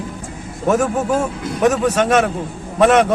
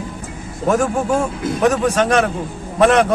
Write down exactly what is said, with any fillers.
పొదుపుకు పొదుపు సంఘాలకు మన